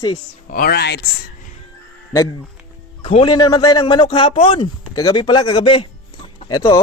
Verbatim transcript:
Alright. Naghuli na naman tayo ng manok hapon. Kagabi pala, kagabi. Ito